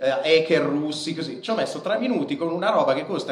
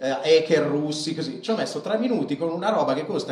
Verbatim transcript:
hacker russi, così. Ci ho messo tre minuti con una roba che costa